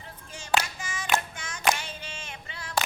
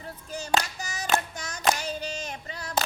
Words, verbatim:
કે માતા રડતા જાય રે પ્રભુ